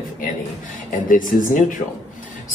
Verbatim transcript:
if any, and this is neutral.